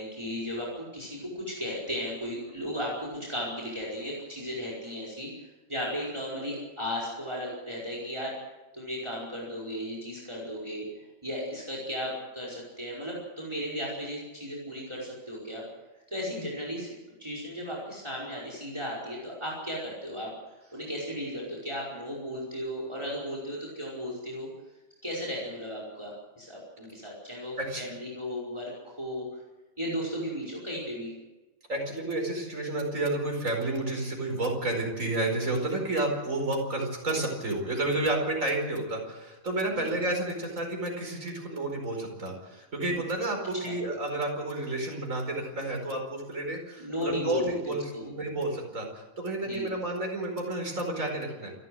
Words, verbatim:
कि जब आपको किसी को कुछ कहते हैं, कोई लोग आपको कुछ काम के लिए कहते हैं या कुछ चीज़ें रहती हैं ऐसी, जहाँ पे एक नॉर्मली आस्क वाला रहता है कि यार तुम ये काम कर दोगे, ये चीज़ कर दोगे या इसका क्या कर सकते हैं? मतलब तुम मेरे बिहाफ़ पे ये चीज़ें पूरी कर सकते हो क्या? तो ऐसी जनरली सिचुएशन जब आपके सामने आती है, सीधा आती है, तो आप क्या करते हो? आप उन्हें कैसे डील करते हो? क्या आप नो बोलते हो? और अगर बोलते हो तो क्यों बोलते हो? तो कैसा रहता है मतलब आपका हिसाब इनके साथ? चाहे वो एक्च फैमिली हो, वर्क हो या दोस्तों के बीच हो, कहीं पे भी। एक्चुअली कोई ऐसी सिचुएशन आती है, अगर कोई फैमिली मुझे जैसे कोई वर्क कह देती है, जैसे होता है ना कि आप वो वर्क कर कर सकते हो या कभी कभी आप में टाइम नहीं होता। तो मेरा पहले का ऐसा नेचर था कि मैं किसी चीज को नो नहीं बोल सकता, क्योंकि एक होता है ना आपको अच्छा, कि अगर आपका कोई रिलेशन बना के रखना है तो आपको उसके लिए नो मतलब नहीं नो बोल नहीं सकते बोल उसको। नहीं बोल सकता। तो कहीं ना कहीं जी, मेरा मानना है कि मेरे को अपना रिश्ता बचा के रखना है।